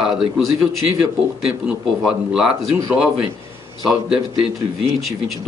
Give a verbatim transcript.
Inclusive eu tive há pouco tempo no povoado Mulatas e um jovem, só deve ter entre vinte e vinte e dois